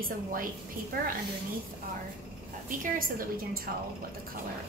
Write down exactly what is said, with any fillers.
Some white paper underneath our uh, beaker so that we can tell what the color